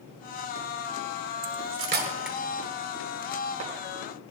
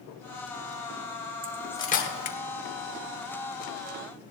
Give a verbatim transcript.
(no speech)